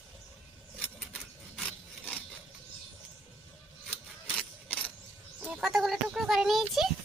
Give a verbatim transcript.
কতগুলো টুকরো করে নিয়েছি।